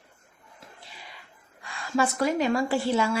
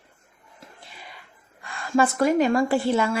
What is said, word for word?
Maskulin memang kehilangan